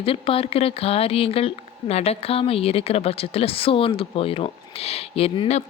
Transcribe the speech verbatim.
எதிர்பார்க்கிற காரியங்கள் நடக்காமல் இருக்கிற பட்சத்தில் சோர்ந்து போயிடும். என்ன